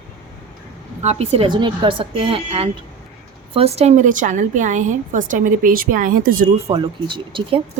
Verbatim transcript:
आप इसे रेजोनेट कर सकते हैं। एंड फर्स्ट टाइम मेरे चैनल पे आए हैं, फर्स्ट टाइम मेरे पेज पे आए हैं तो ज़रूर फॉलो कीजिए, ठीक है।